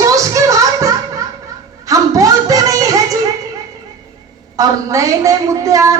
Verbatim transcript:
मुश्किल बात हम बोलते नहीं है जी, और नए नए मुद्दे आ